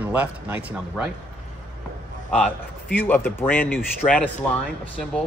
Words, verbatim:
on the left, nineteen on the right. Uh, a few of the brand new Stratus line of cymbals.